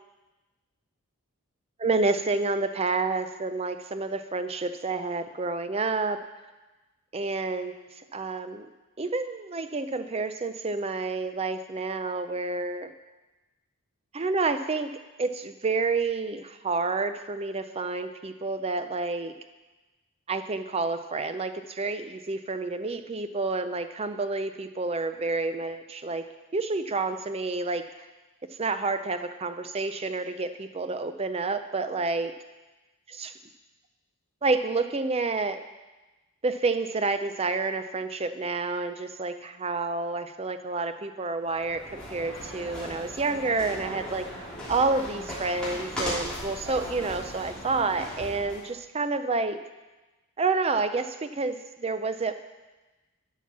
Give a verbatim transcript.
Reminiscing on the past and, like, some of the friendships I had growing up, and, um, even, like, in comparison to my life now where I don't know, I think it's very hard for me to find people that, like, I can call a friend. Like, it's very easy for me to meet people, and, like, humbly, people are very much, like, usually drawn to me. Like, it's not hard to have a conversation or to get people to open up, but, like, just like looking at the things that I desire in a friendship now and just like how I feel like a lot of people are wired compared to when I was younger and I had like all of these friends and well so you know so I thought and just kind of like I don't know I guess because there wasn't